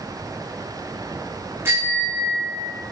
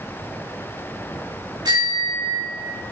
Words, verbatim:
(no speech)